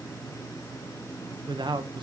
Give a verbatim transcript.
without